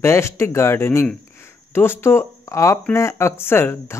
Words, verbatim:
Best gardening. दोस्तों आपने अक्सर